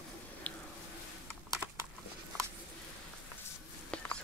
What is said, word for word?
Just